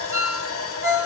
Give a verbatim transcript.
(no speech)